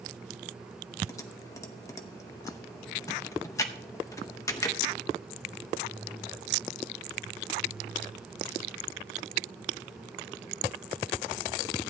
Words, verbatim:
(no speech)